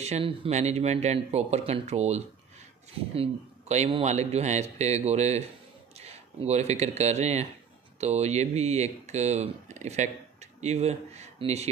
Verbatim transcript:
management and proper control, कई ममालिक जो हैं इस पे गौरे गौर फिक्र कर रहे हैं, तो ये भी एक इफ़ेक्टिव इनिशिएटिव